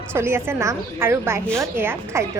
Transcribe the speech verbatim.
চলি আছে নাম আৰু বাহিৰত এয়া খাদ্য।